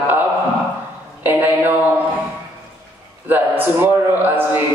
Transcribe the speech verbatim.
up, and I know that tomorrow as we